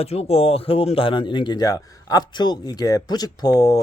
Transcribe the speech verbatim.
주고 허범도 하는 이런 게 이제 압축 이게 부직포